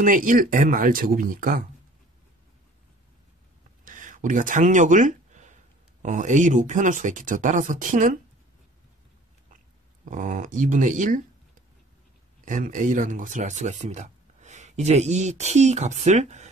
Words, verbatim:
분의 일 엠알 제곱이니까 우리가 장력을 어, A로 표현할 수가 있겠죠. 따라서 T는 어, 이분의 일 엠에이라는 것을 알 수가 있습니다. 이제 이 T 값을